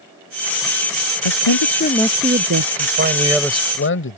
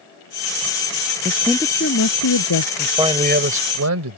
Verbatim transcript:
The temperature must be adjusted. You finally had a splendid